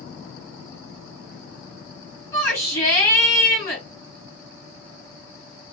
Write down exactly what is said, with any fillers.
For shame!